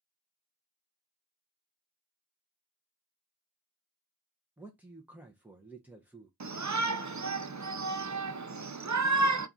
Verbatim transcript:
What do you cry for, little Fu?